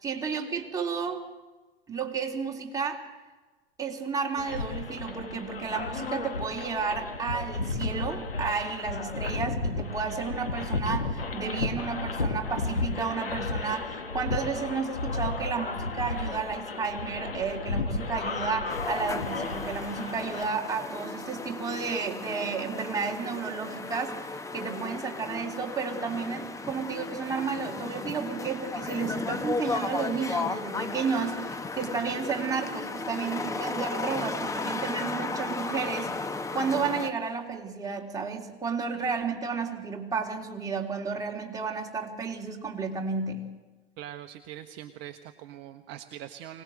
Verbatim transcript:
Siento yo que todo lo que es música es un arma de doble filo. ¿Por qué? Porque la música te puede llevar al cielo, a las estrellas, y te puede hacer una persona de bien, una persona pacífica, una persona... ¿Cuántas veces no has escuchado que la música ayuda al Alzheimer, eh, que la música ayuda a la depresión, que la música ayuda a todos estos tipos de, de enfermedades neurológicas que te pueden sacar de eso? Pero también, como te digo, es un arma de doble filo. ¿Por qué? Porque se les está enseñando a los niños pequeños que está bien ser narcos, que está bien ser drogas, que está bien tener muchas mujeres. ¿Cuándo van a llegar a la felicidad, sabes? ¿Cuándo realmente van a sentir paz en su vida? ¿Cuándo realmente van a estar felices completamente? Claro, si tienen siempre esta como aspiración